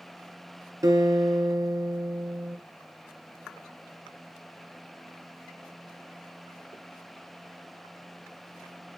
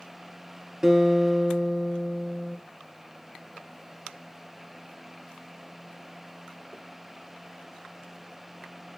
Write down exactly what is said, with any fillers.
(no speech)